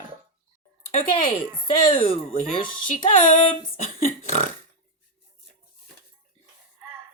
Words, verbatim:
Okay, so here she comes.